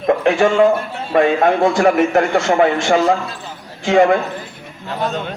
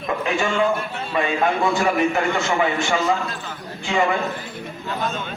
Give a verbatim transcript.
এই জন্য ভাই আমি বলছিলাম নির্ধারিত সময় ইনশাল্লাহ কি হবে।